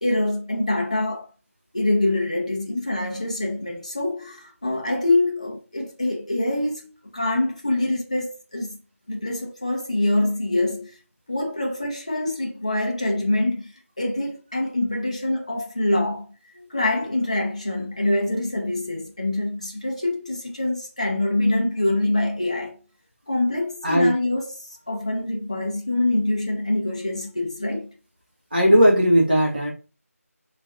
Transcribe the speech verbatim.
errors and data irregularities in financial statements. So uh, I think uh, it's A I is can't fully replace res- replace for C A or C S. Both professions require judgment, ethics, and interpretation of law. Client interaction, advisory services, and strategic decisions cannot be done purely by A I. Complex I scenarios often requires human intuition and negotiation skills, right? I do agree with that, and